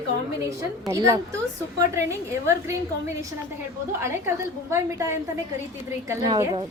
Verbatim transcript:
Combination ಇದಂತೂ super trending ever green combination ಅಂತ ಹೇಳ್ಬೋದು. ಹಳೆ ಕಾಲದಲ್ಲಿ ಬೊಂಬಾಯಿ ಮಿಠಾಯಿ ಅಂತಾನೆ ಕರೀತಿದ್ರು ಈ ಕಲರ್ಗೆ.